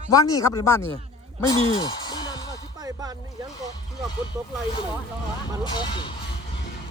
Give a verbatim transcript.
ว่างนี่ครับในบ้านนี่ไม่มีนี่นั่นว่าที่ใต้บ้านนี่ยังก็ที่ว่าฝนตกไหลอยู่มันออก